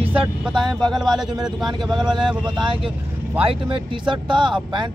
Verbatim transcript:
T shirt बताएं, बगल वाले जो मेरे दुकान के बगल वाले हैं वो बताएं कि वाइट में टी शर्ट था और पैंट